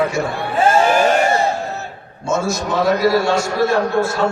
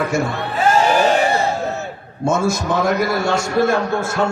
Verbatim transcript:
মানুষ মারা গেলে লাশ পেলে আমি তো